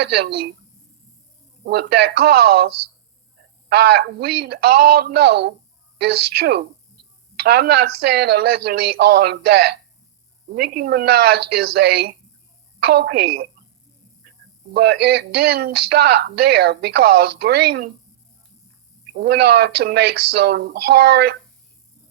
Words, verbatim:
tragedy with that cause, I, we all know is true. I'm not saying allegedly on that. Nicki Minaj is a cokehead. But it didn't stop there, because Green went on to make some horrid